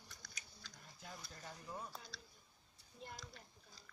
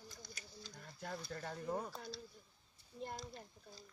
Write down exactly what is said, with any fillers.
जा भितर डाली दो।